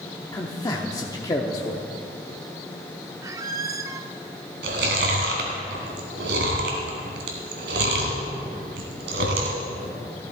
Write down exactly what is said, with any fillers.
Confound such careless work.